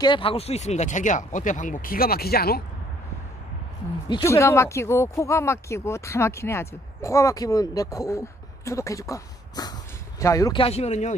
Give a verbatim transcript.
쉽게 박을 수 있습니다. 자기야, 어때 방법? 기가 막히지 않아? 음, 이쪽에서 기가 막히고 코가 막히고 다 막히네 아주. 코가 막히면 내 코 소독해줄까? 자, 이렇게 하시면은요.